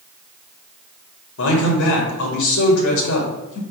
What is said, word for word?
When I come back, I'll be so dressed up.